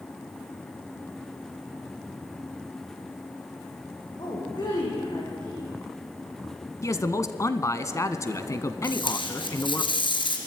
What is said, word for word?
He has the most unbiased attitude, I think, of any author in the world.